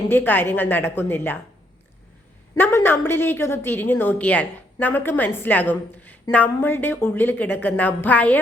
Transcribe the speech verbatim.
എൻ്റെ കാര്യങ്ങൾ നടക്കുന്നില്ല. നമ്മൾ നമ്മളിലേക്കൊന്ന് തിരിഞ്ഞു നോക്കിയാൽ നമുക്ക് മനസ്സിലാകും നമ്മളുടെ ഉള്ളിൽ കിടക്കുന്ന ഭയം